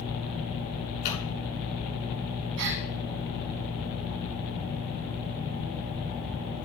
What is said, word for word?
(no speech)